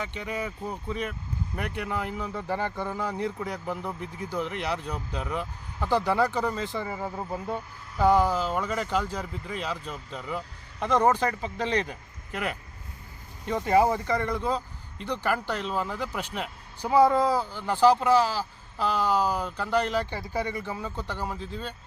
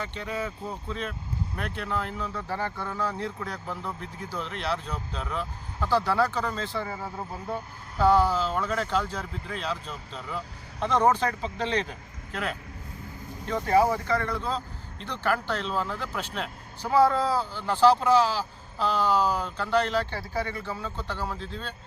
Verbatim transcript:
ಕೆರೆ ಕುರಿ ಮೇಕೆನೋ ಇನ್ನೊಂದು ದನ ಕರುನ ನೀರು ಕುಡಿಯೋಕ್ಕೆ ಬಂದು ಬಿದ್ದಿದ್ದು ಹೋದರೆ ಯಾರು ಜವಾಬ್ದಾರರು? ಅಥವಾ ದನ ಕರು ಮೇಸರು ಯಾರಾದರೂ ಬಂದು ಒಳಗಡೆ ಕಾಲು ಜಾರಿ ಬಿದ್ದರೆ ಯಾರು ಜವಾಬ್ದಾರರು? ಅದು ರೋಡ್ ಸೈಡ್ ಪಕ್ಕದಲ್ಲೇ ಇದೆ ಕೆರೆ. ಇವತ್ತು ಯಾವ ಅಧಿಕಾರಿಗಳಿಗೂ ಇದು ಕಾಣ್ತಾ ಇಲ್ವ ಅನ್ನೋದೇ ಪ್ರಶ್ನೆ. ಸುಮಾರು ನಸಾಪುರ ಕಂದಾಯ ಇಲಾಖೆ ಅಧಿಕಾರಿಗಳ ಗಮನಕ್ಕೂ ತಗೊಂಬಂದಿದ್ದೀವಿ.